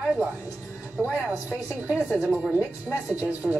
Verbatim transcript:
Sidelines. The White House facing criticism over mixed messages from the